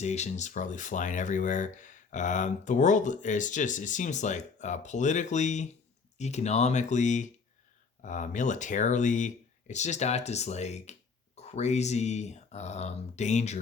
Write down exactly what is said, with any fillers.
accusations probably flying everywhere. Um, the world is just, it seems like uh, politically, economically, uh, militarily, it's just at this like crazy um, danger